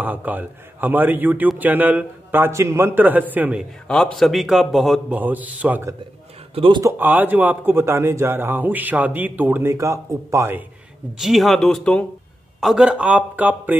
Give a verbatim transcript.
महाकाल। हमारे YouTube channel प्राचीन मंत्र रहस्य में आप सभी का बहुत बहुत स्वागत है। तो दोस्तों, आज मैं आपको बताने जा रहा हूं शादी तोड़ने का उपाय। जी हां दोस्तों, अगर आपका प्रेम